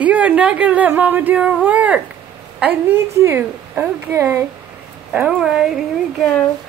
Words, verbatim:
You are not going to let Mama do her work. I need you. Okay. All right, here we go.